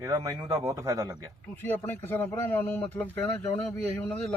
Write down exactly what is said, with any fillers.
ਇਹਦਾ ਮੈਨੂੰ ਤਾਂ ਬਹੁਤ ਫਾਇਦਾ ਲੱਗਿਆ। ਤੁਸੀਂ ਆਪਣੇ ਕਿਸਾਨ ਭਰਾਵਾਂ ਨੂੰ ਮਤਲਬ ਕਹਿਣਾ ਚਾਹੁੰਦੇ ਹੋ ਵੀ ਇਹ ਉਹਨਾਂ ਦੇ